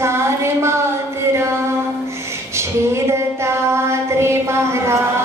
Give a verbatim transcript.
मातरा श्री दत्तात्रेय महाराज।